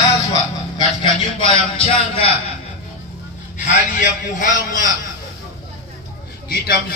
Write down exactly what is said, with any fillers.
azwa katika nyumba ya mchanga hali ya kuhamwa kita